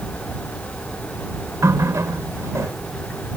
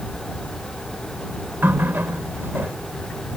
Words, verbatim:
(no speech)